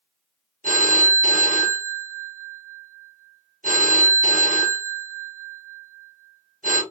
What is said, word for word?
(no speech)